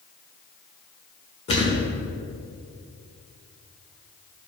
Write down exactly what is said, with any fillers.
(no speech)